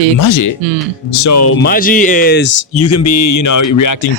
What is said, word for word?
Maji. Mm. So Maji is you can be you know reacting